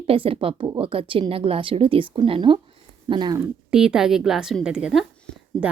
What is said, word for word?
పెసరపప్పు ఒక చిన్న గ్లాసుడు తీసుకున్నాను. మన టీ తాగే గ్లాస్ ఉంటుంది కదా, దా